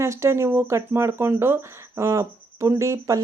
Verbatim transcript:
ಅಷ್ಟೇ ನೀವು ಕಟ್ ಮಾಡಿಕೊಂಡು ಪುಂಡಿ ಪಲ್ಯ